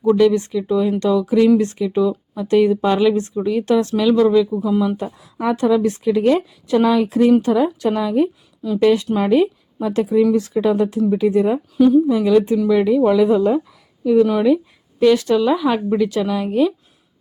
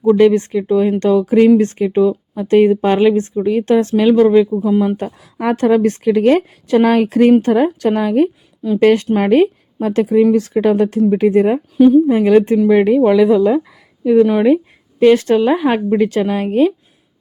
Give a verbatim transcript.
Good day biscuit, ಇಂಥವು cream biscuit ಮತ್ತು ಇದು ಪಾರ್ಲೆ ಬಿಸ್ಕೆಟು ಈ ಥರ ಸ್ಮೆಲ್ ಬರಬೇಕು ಗಮ್ ಅಂತ, ಆ ಥರ ಬಿಸ್ಕೆಟ್ಗೆ ಚೆನ್ನಾಗಿ ಕ್ರೀಮ್ ಥರ ಚೆನ್ನಾಗಿ ಪೇಸ್ಟ್ ಮಾಡಿ ಮತ್ತು ಕ್ರೀಮ್ ಬಿಸ್ಕೆಟ್ ಅಂತ ತಿಂದ್ಬಿಟ್ಟಿದ್ದೀರಾ. ಹಾಗೆಲ್ಲ ತಿನ್ನಬೇಡಿ, ಒಳ್ಳೇದಲ್ಲ. ಇದು ನೋಡಿ ಪೇಸ್ಟೆಲ್ಲ ಹಾಕಿಬಿಡಿ ಚೆನ್ನಾಗಿ.